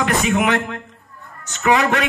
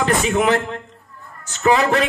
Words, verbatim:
বেশি সময় স্ক্রল করে